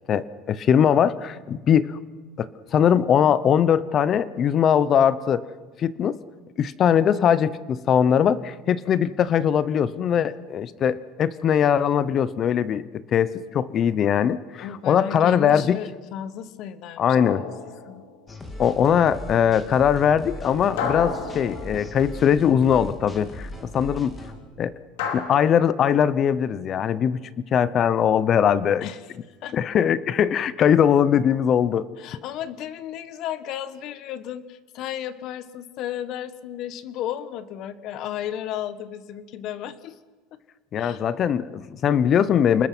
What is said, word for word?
e, firma var. Bir sanırım on dört tane yüzme havuzu artı fitness, üç tane de sadece fitness salonları var. Hepsine birlikte kayıt olabiliyorsun ve işte hepsine yararlanabiliyorsun. Öyle bir tesis. Çok iyiydi yani. Ona Bayağı karar verdik. Fazla sayıdaymış. Aynen. Ona e, karar verdik ama biraz şey e, kayıt süreci uzun oldu tabii. Sanırım e, aylar aylar diyebiliriz ya. Hani bir buçuk iki ay falan oldu herhalde. Kayıt olalım dediğimiz oldu. Ama demin ne güzel gaz veriyordun. Sen yaparsın, sen edersin diye. Şimdi bu olmadı bak. Aylar aldı bizimki de ben. Ya zaten sen biliyorsun be, ben